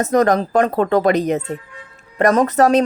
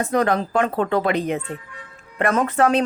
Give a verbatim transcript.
નો રંગ પણ ખોટો પડી જશે. પ્રમુખ સ્વામી